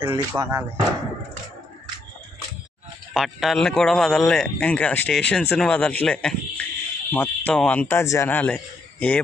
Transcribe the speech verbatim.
వెళ్ళి కొనాలి. పట్టాలని కూడా వదలలే, ఇంకా స్టేషన్స్ని వదలట్లే, మొత్తం అంతా జనాలే. ఏ